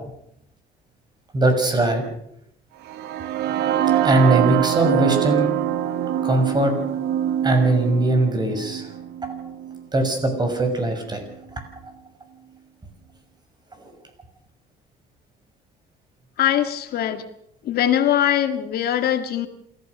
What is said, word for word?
That's right. And a mix of Western comfort and an Indian grace. That's the perfect lifestyle. I swear, whenever I wear a jean